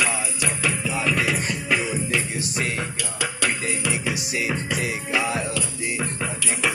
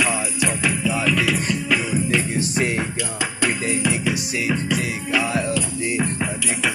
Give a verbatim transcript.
hard talking God did. Little niggas say young, big they niggas say, say God up there. A nigga